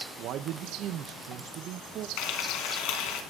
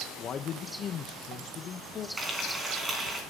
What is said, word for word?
Why did the inns choose to be full?